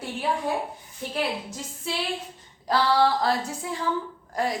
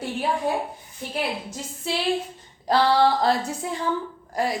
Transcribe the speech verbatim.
bacteria है, ठीक है, जिससे जिसे हम